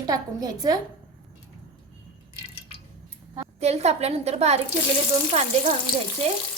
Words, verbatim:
टाकून घ्यायचं. तेल तापल्यानंतर बारीक चिरलेले दोन कांदे घालून घ्यायचे.